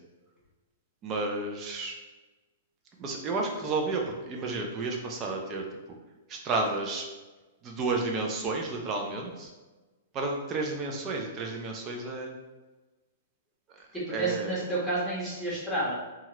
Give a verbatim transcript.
Mas, mas eu acho que resolvia, porque imagina, tu ias passar a ter tipo, estradas de duas dimensões, literalmente, para de três dimensões. E três dimensões é. Tipo, nesse, é... nesse teu caso nem existia estrada.